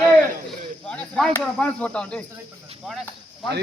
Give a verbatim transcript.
பானஸ் போட்டோம்